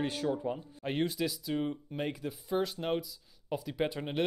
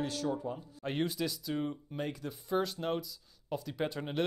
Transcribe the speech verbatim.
really short one. I use this to make the first note of the pattern a little